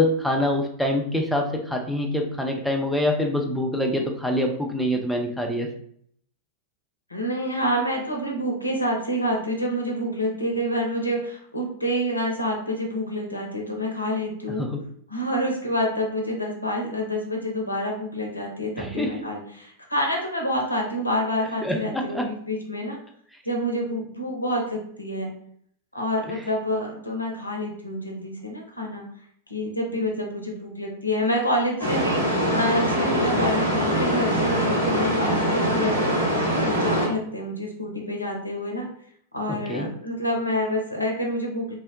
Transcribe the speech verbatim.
खाना उस टाइम के हिसाब से खाती हैं कि अब खाने का टाइम हो गया या फिर बस भूख लगी है तो खा लिया, भूख नहीं है तो मैं नहीं खा रही ऐसे? नहीं, हाँ, मैं तो अपनी भूख के हिसाब से ही खाती हूँ, जब मुझे भूख लगती है, कई बार मुझे उठते ही अ, सात बजे भूख लग जाती है, तो मैं खा लेती हूँ और उसके बाद तब मुझे दस पाँच अ, दस बजे दोबारा भूख लग जाती है, तब भी मैं खा ल खाना तो मैं बहुत खाती हूँ, बार-बार खाती रहती हूँ बीच-बीच में ना, जब मुझे भू भूख बहुत लगती है और मतलब अ, तो मैं खा लेती हूँ जल्दी से ना खाना, कि जब भी मतलब मुझे भूख लगती है। मैं कॉलेज से भी अ, जब से भी मैं कॉलेज जाती हूँ, घर से निकलती हूँ, मैं खाना लेके जाती हूँ। बहुत अच्छे लगते हैं मुझे स्कूटी पे जाते हुए ना और ओके। मतलब मैं बस अगर मुझे भूख